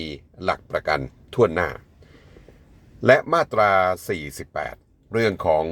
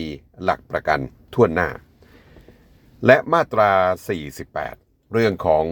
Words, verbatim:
หลักประกันทั่วหน้าและมาตราสี่สิบแปดเรื่องของ